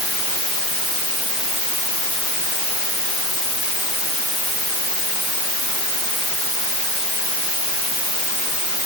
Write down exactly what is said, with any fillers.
(no speech)